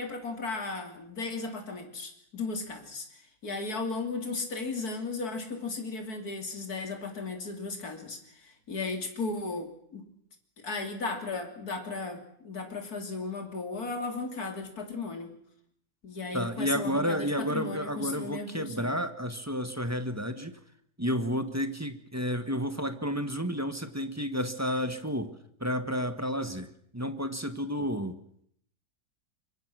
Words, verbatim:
para comprar dez apartamentos, duas casas. E aí, ao longo de uns três anos, eu acho que eu conseguiria vender esses dez apartamentos e duas casas. E aí, tipo, aí dá pra, dá pra, dá pra fazer uma boa alavancada de patrimônio. E aí, Tá, com e essa alavancada agora, de e agora, patrimônio, eu agora eu consigo vou minha bolsa. quebrar a sua, a sua realidade e eu vou ter que, é, eu vou falar que pelo menos um milhão você tem que gastar, tipo, pra, pra, pra lazer. Não pode ser tudo